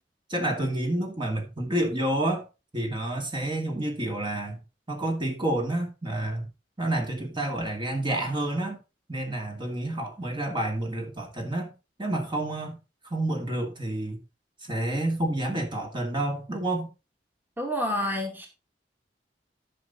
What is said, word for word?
Chắc là tôi nghĩ lúc mà mình uống rượu vô á thì nó sẽ giống như kiểu là nó có tí cồn á, là nó làm cho chúng ta gọi là gan dạ hơn á, nên là tôi nghĩ họ mới ra bài mượn rượu tỏ tình á. Nếu mà không ờ, không mượn rượu thì sẽ không dám để tỏ tình đâu, đúng không? Đúng rồi,